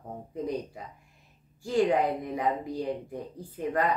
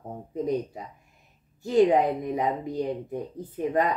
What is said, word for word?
concreta, queda en el ambiente y se va